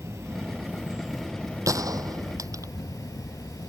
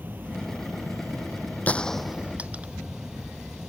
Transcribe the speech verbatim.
(no speech)